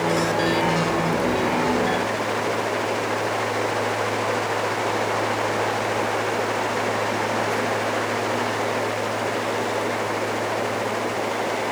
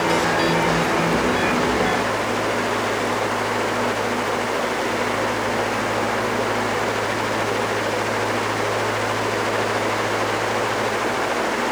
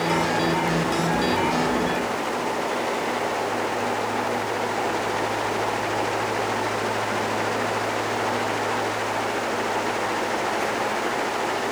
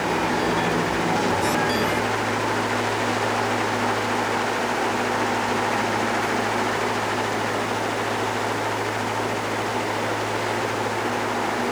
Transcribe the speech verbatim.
(no speech)